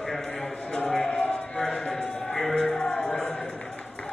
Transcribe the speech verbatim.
Gabrielle Stillway, freshman, Eric Weston.